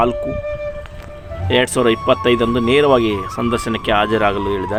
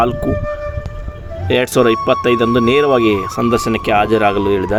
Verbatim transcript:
ನಾಲ್ಕು ಎರಡು ಸಾವಿರದ ಇಪ್ಪತ್ತೈದರಂದು ನೇರವಾಗಿ ಸಂದರ್ಶನಕ್ಕೆ ಹಾಜರಾಗಲು ಹೇಳಿದ್ದಾರೆ.